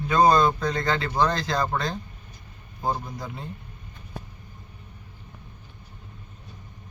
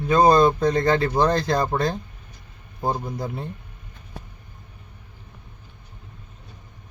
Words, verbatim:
જો પેલી ગાડી ભરાય છે આપણે પોરબંદરની.